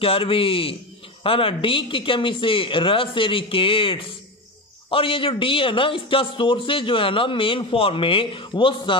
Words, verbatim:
चर्बी, है ना। डी की कमी से रस एरिकेट्स। और ये जो डी है ना, इसका सोर्सेज जो है ना मेन फॉर्म में वो